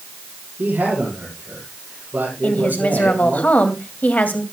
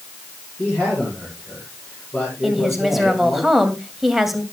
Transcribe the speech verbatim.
He had unearned her. But in his miserable home, he has